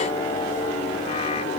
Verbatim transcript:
(no speech)